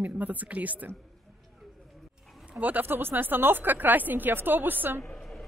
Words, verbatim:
мотоциклисты. Вот автобусная остановка, красненькие автобусы.